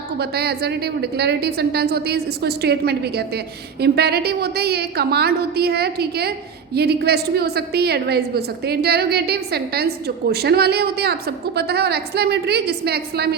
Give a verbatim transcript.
आपको बताया assertive declarative sentence होती है, इसको स्टेटमेंट भी कहते हैं। इम्पेरेटिव होते हैं, ये कमांड होती है, ठीक है, ये रिक्वेस्ट भी हो सकती है, ये एडवाइस भी हो सकती है। इंटेरोगेटिव सेंटेंस जो क्वेश्चन वाले होते हैं, आप सबको पता है, और एक्सक्लेमेटरी जिसमें एक्सक्लेमेशन